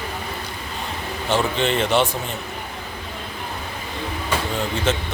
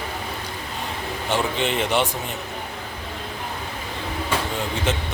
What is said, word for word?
അവർക്ക് യഥാസമയം വിദഗ്ധ